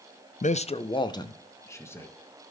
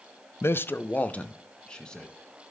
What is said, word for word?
"Mister Walton," she said,